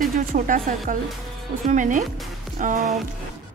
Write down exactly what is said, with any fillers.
जो छोटा सर्कल उसमें मैंने